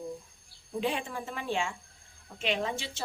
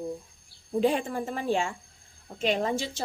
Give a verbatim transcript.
Mudah ya teman-teman ya. Oke, lanjut contoh.